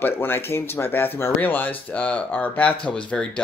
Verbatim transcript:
but when I came to my bathroom, I realized uh, our bathtub was very